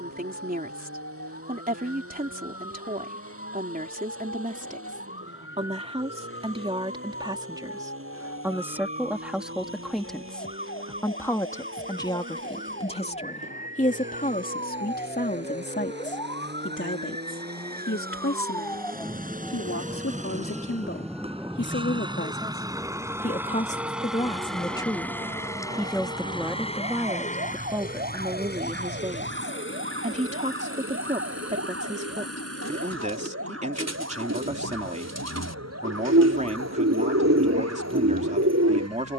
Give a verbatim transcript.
things nearest, on every utensil and toy, on nurses and domestics, on the house and yard and passengers, on the circle of household acquaintance, on politics and geography and history. He is a palace of sweet sounds and sights. He dilates. He is twice a man. He walks with arms akimbo. He soliloquizes. He accosts the grass and the tree. He feels the blood of the violet, the clover, and the lily in his veins. And he talks with the brook that wets his foot. Doing this, he enters the chamber of simile. Her mortal frame could not endure the splendors of the immortal